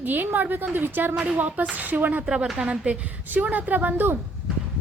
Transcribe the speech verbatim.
ಏನು ಮಾಡಬೇಕು ಅಂತ ವಿಚಾರ ಮಾಡಿ ವಾಪಸ್ ಶಿವನ ಹತ್ರ ಬರ್ತಾನಂತೆ. ಶಿವನ ಹತ್ರ ಬಂದು